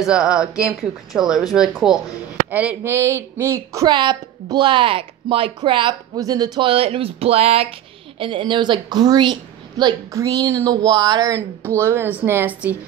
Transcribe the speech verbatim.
It was a GameCube controller. It was really cool. And it made me crap black. My crap was in the toilet and it was black. And, and there was like green, like green in the water and blue, and it was nasty.